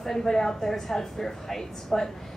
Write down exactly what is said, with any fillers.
If anybody out there has had a fear of heights, but